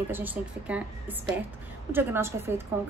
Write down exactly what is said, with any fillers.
A gente tem que ficar esperto. O diagnóstico é feito com